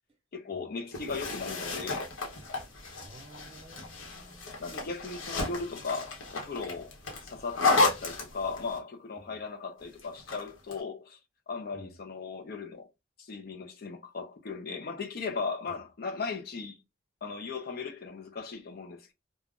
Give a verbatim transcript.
結構寝つきが良くなるので、なんで逆にその夜とかお風呂をささっと入ったりとか、まあ極論入らなかったりとかしちゃうと、あんまりその夜の睡眠の質にも関わってくるんで、まあできれば、まあな毎日あの湯をためるっていうのは難しいと思うんです